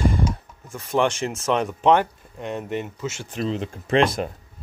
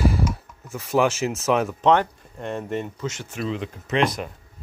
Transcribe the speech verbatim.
the flush inside the pipe and then push it through the compressor.